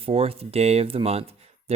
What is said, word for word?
fourth day of the month.